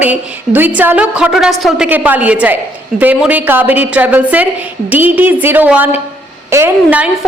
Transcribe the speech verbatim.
দুই চালক ঘটনাস্থল থেকে পালিয়ে যায়। ভেমুরি Kaveri ট্রাভেলসের DD zero one N nine